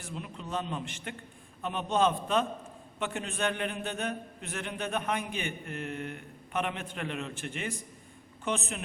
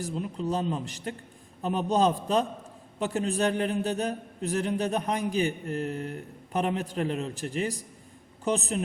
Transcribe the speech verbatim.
Biz bunu kullanmamıştık. Ama bu hafta bakın üzerlerinde de üzerinde de hangi e, parametreleri ölçeceğiz? Kosinüs